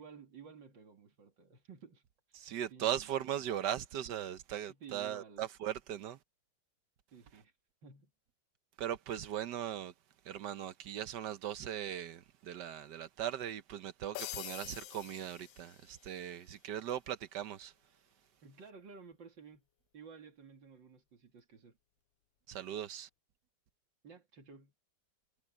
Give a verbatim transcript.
Igual, igual me pegó muy fuerte. Sí, de Sí, todas formas lloraste, o sea, está, sí, está, igual. está fuerte, ¿no? Sí, sí. Pero pues bueno, hermano, aquí ya son las doce de la, de la tarde y pues me tengo que poner a hacer comida ahorita. Este, si quieres luego platicamos. Claro, claro, me parece bien. Igual yo también tengo algunas cositas que hacer. Saludos. Ya, chao, chao.